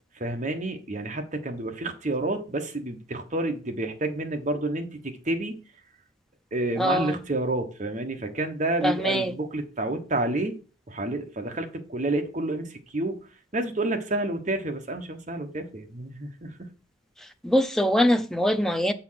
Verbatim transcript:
فهماني؟ يعني حتى كان بيبقى فيه اختيارات، بس بتختاري، بيحتاج منك برضو ان انت تكتبي آه، مع اه الاختيارات، فاهماني؟ فكان ده بيبقى فاهماه. البوكلت اتعودت عليه وحليت. فدخلت الكليه لقيت كله ام سي كيو. ناس بتقول لك سهل وتافه، بس انا مش شايف سهل وتافه يعني. بص، هو انا في مواد معينه